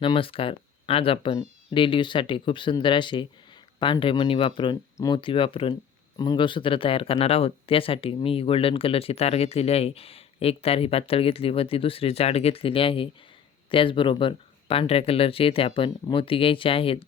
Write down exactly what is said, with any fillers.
नमस्कार. आज आपण डेली यूजसाठी खूप सुंदर असे पांढरे मणी वापरून मोती वापरून मंगळसूत्र तयार करणार आहोत. त्यासाठी मी गोल्डन कलरची तार घेतलेली आहे. एक तार ही पातळ घेतली व ती दुसरी जाड घेतलेली आहे. त्याचबरोबर पांढऱ्या कलरचे येथे आपण मोती घ्यायचे आहेत.